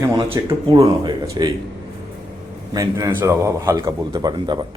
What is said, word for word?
মনে হচ্ছে একটু পুরনো হয়ে গেছে, এই মেনটেন্যান্সের অভাব হালকা বলতে পারেন ব্যাপারটা।